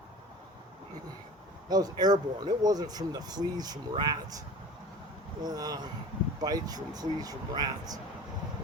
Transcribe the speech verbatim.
That was airborne. It wasn't from the fleas from rats. Uh, bites from fleas from rats.